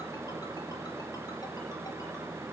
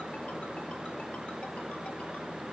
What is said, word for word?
(no speech)